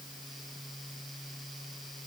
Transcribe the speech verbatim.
(no speech)